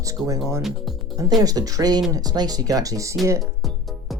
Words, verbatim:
what's going on. And there's the train. It's nice you can actually see it.